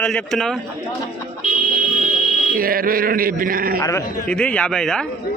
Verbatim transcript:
చెప్తున్నావు? ఇరవై రెండు చెప్పిన. అరవై ఇది యాభై ఐదా?